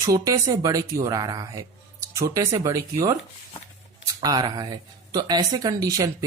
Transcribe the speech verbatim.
छोटे से बड़े की ओर आ रहा है, छोटे से बड़े की ओर आ रहा है। तो ऐसे कंडीशन पे